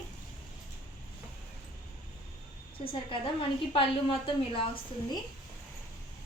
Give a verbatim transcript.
చూసారు కదా, మనకి పళ్ళు మొత్తం ఇలా వస్తుంది.